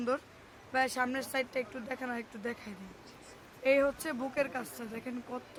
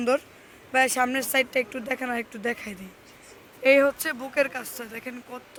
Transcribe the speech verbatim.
সুন্দর ভাই সামনের সাইডটা একটু দেখেন আর একটু দেখাই দিই। এই হচ্ছে বুকের কাজটা দেখেন কত